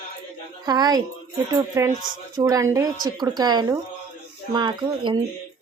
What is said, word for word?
hi YouTube friends, చూడండి చిక్కుడుకాయలు మాకు ఎంత